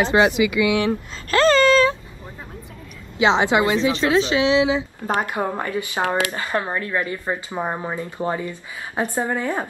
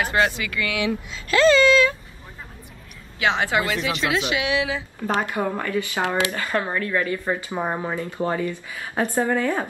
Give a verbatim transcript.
We're at Sweetgreen. Hey! Work on Wednesday. Yeah, it's our Wednesday tradition. Back home, I just showered. I'm already ready for tomorrow morning Pilates at seven A M